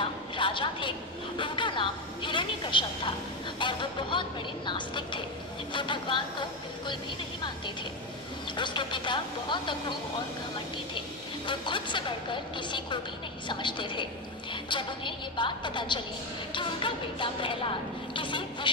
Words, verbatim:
राजा थे। उनका नाम हिरण्यकश्यप था और वो बहुत बड़े नास्तिक थे। वो भगवान को बिल्कुल भी नहीं मानते थे। उसके पिता बहुत अकड़ू और घमंडी थे। वो खुद से बढ़कर किसी को भी नहीं समझते थे। जब उन्हें ये बात पता चली कि उनका बेटा प्रहलाद किसी